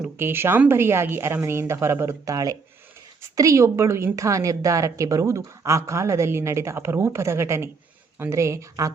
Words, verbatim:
ಕೇಶಾಂಬರಿಯಾಗಿ ಅರಮನೆಯಿಂದ ಹೊರಬರುತ್ತಾಳೆ. ಸ್ತ್ರೀಯೊಬ್ಬಳು ಇಂಥ ನಿರ್ಧಾರಕ್ಕೆ ಬರುವುದು ಆ ಕಾಲದಲ್ಲಿ ನಡೆದ ಅಪರೂಪದ ಘಟನೆ. ಅಂದರೆ ಆ